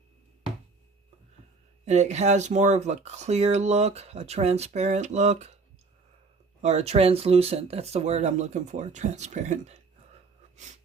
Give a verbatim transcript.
And it has more of a clear look, a transparent look, or a translucent. That's the word I'm looking for, transparent.